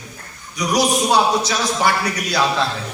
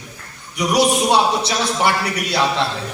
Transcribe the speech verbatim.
जो रोज सुबह आपको चांस बांटने के लिए आता है।